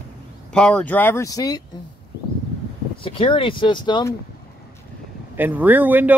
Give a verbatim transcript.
Power driver's seat, security system, and rear window